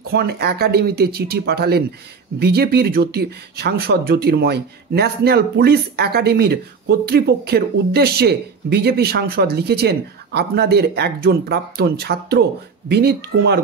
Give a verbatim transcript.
খন একাডেমিতে চিঠি পাঠালেন বিজেপির জ্যোতি সাংসদ জ্যোতির্ময়। ন্যাশনাল পুলিশ একাডেমির কর্তৃপক্ষের উদ্দেশ্যে বিজেপি সাংসদ লিখেছেন, আপনাদের একজন প্রাক্তন ছাত্র বিনীত কুমার